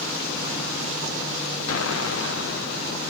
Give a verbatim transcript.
(no speech)